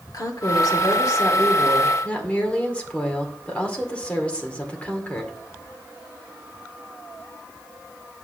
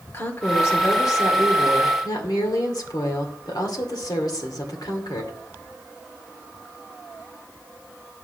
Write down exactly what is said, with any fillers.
Conquerors have oversought reward, not merely in spoil, but also the services of the conquered.